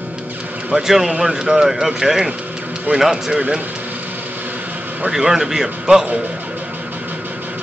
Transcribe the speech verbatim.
My children learned to die. Okay. We not until we didn't. Where'd you learn to be a butthole?